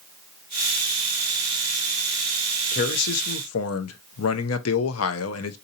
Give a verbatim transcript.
Terraces were formed running up the Ohio, and it